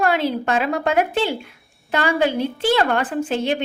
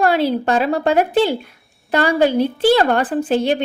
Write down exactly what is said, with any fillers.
பரமபதத்தில் தாங்கள் நித்திய வாசம் செய்ய